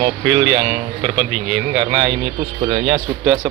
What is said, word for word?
mobil yang berpendingin, karena ini tuh sebenarnya sudah